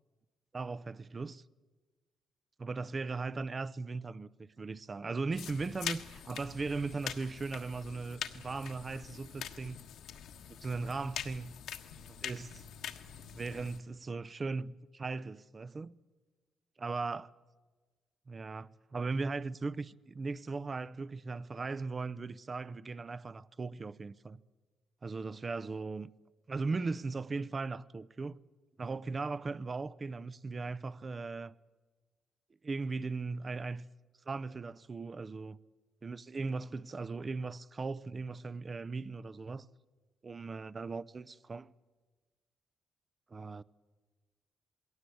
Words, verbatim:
Darauf hätte ich Lust. Aber das wäre halt dann erst im Winter möglich, würde ich sagen. Also nicht im Winter möglich, aber es wäre im Winter natürlich schöner, wenn man so eine warme, heiße Suppe trinkt, so einen Rahmen trinkt und isst, während es so schön kalt ist, weißt du? Aber ja, aber wenn wir halt jetzt wirklich nächste Woche halt wirklich dann verreisen wollen, würde ich sagen, wir gehen dann einfach nach Tokio auf jeden Fall. Also das wäre so, also mindestens auf jeden Fall nach Tokio. Nach Okinawa könnten wir auch gehen, da müssten wir einfach äh, irgendwie den, ein, ein Fahrmittel dazu, also wir müssen irgendwas bez also irgendwas kaufen, irgendwas verm äh, mieten oder sowas, um äh, da überhaupt hinzukommen. Äh,